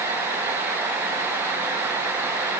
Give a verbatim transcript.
(no speech)